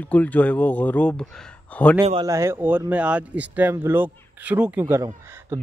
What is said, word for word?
बिल्कुल जो है वो ग़ुरूब होने वाला है। और मैं आज इस टाइम व्लॉग शुरू क्यों कर रहा हूँ, तो